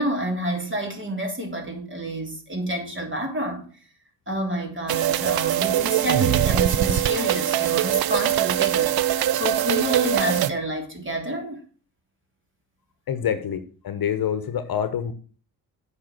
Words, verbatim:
know, and a slightly messy but in, is intentional background. Oh my God, uh, you instantly become this mysterious, you know, responsible figure who clearly has their life together. Exactly. And there is also the art of